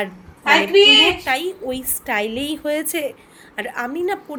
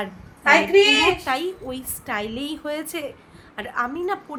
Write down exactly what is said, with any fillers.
আর পুরোটাই ওই স্টাইলেই হয়েছে। আর আমি না